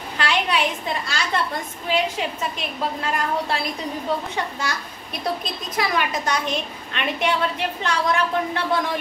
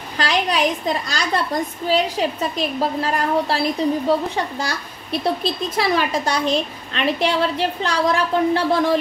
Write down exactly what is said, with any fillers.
hi guys, तर आज आपण स्क्वेअर शेपचा केक बघणार आहोत आणि तुम्ही बघू शकता की तो किती छान वाटत आहे आणि त्यावर जे फ्लावर आपण बनवले